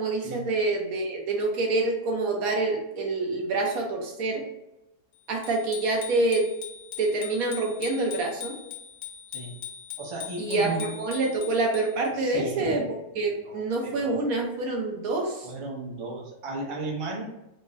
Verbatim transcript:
como dices, de, de, de no querer como dar el, el brazo a torcer hasta que ya te, te terminan rompiendo el brazo. Sí. O sea, y, y a Japón le tocó la peor parte sí, de ese, porque no fue una, fueron dos. Fueron dos. Ale Alemania